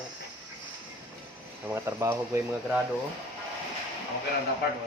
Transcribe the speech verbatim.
Ang mga trabaho ko yung mga grado. Ang mga grado na part.